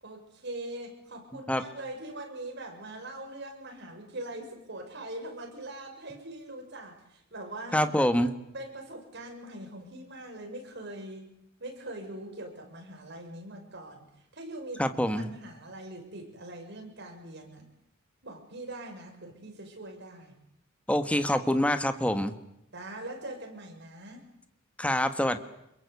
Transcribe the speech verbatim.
โอเคขอบคุณครับมากเลยที่วันนี้แบบมาเล่าเรื่องมหาวิทยาลัยสุโขทัยธรรมาธิราชให้พี่รู้จักแบบว่าครับผมเป็นประสบการณ์ใหม่ของพี่มากเลยไม่เคยไม่เคยรู้เกี่ยวกับมหาลัยนี้มาก่อนถ้ายูมีครับผมปัญหาอะไรหรือติดอะไรเรื่องการเรียนอ่ะบอกพี่ได้นะเผื่อพี่จะช่วยได้โอเคขอบคุณมากครับผมจ้าแล้วเจอกันใหม่นะครับสวัสดี